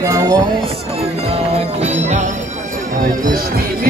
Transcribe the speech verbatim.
I push me